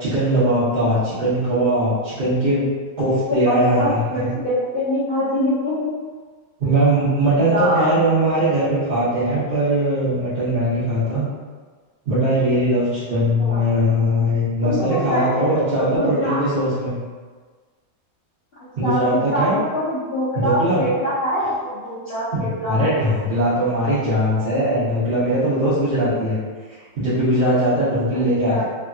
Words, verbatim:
Chicken कबाब था, chicken कबाब, chicken के तो कोफ्ते बस आए बस मैं हैं। चिकन चिकन नहीं खाती है तुम। मैम मटन तो खैर यार हमारे घर में खाते हैं, पर मटन मैं नहीं खाता। But I really love chicken. यार, हाय हाय हाय, मस्त है, तुमको खाया पता करो, है अच्छा होता है प्रोटीन ढोकला, के सोर्स में। अच्छा गुजरात का क्या? गुजरात में कभी ढोकला ढोकला? थेपला खाया है तुमने? ढोकला थेपला। अरे ढोकला तो हमारी जान से है, ढोकला मेरा तो दोस्त गुजराती है, जब भी गुजरात जाता है ढोकले लेके अच्छा। आता है।